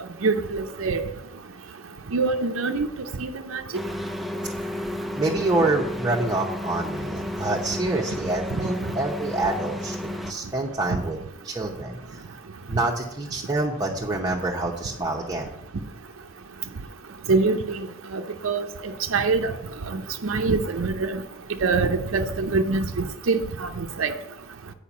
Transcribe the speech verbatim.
Beautifully said. You are learning to see the magic. Maybe you're rubbing off on me. Uh, seriously, I think every adult should spend time with children, not to teach them, but to remember how to smile again. Absolutely, uh, because a child uh, smile is a mirror. It uh, reflects the goodness we still have inside.